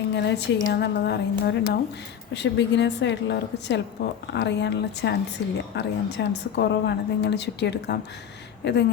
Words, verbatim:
എങ്ങനെ ചെയ്യാമെന്നുള്ളത് അറിയുന്നവരുണ്ടാവും. പക്ഷേ ബിഗിനേഴ്സ് ആയിട്ടുള്ളവർക്ക് ചിലപ്പോൾ അറിയാനുള്ള ചാൻസ് ഇല്ല, അറിയാൻ ചാൻസ് കുറവാണ്. ഇതെങ്ങനെ ചുറ്റിയെടുക്കാം, ഇതെങ്ങനെ